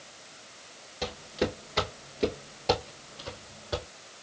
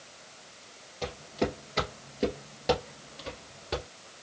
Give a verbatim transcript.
(no speech)